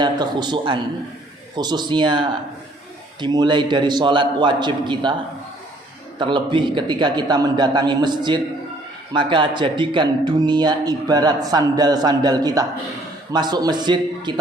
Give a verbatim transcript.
Kekhusyuan khususnya dimulai dari sholat wajib kita, terlebih ketika kita mendatangi masjid, maka jadikan dunia ibarat sandal-sandal kita. Masuk masjid kita